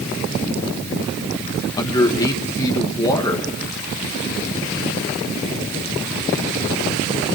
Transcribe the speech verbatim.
under eight feet of water.